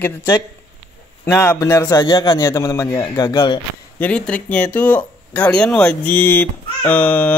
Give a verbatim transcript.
Kita cek. Nah, benar saja kan ya teman-teman ya, gagal ya. Jadi triknya itu kalian wajib eh,